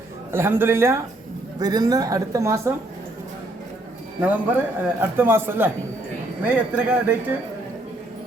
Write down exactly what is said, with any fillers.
അൽഹംദുലില്ലാ വരുന്ന അടുത്ത മാസം നവംബർ അടുത്ത മാസം അല്ലേ മെയ് എത്ര ഡേറ്റ്